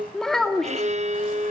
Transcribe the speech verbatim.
Mouse.